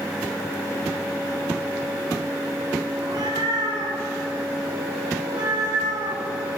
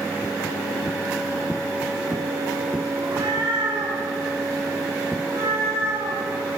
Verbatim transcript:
(no speech)